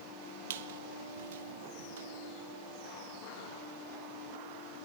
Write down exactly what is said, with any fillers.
(no speech)